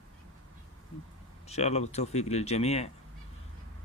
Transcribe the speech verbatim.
إن شاء الله بالتوفيق للجميع.